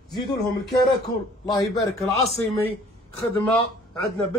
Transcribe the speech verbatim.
زيدوا لهم الكراكول الله يبارك العصيمي خدمه عندنا.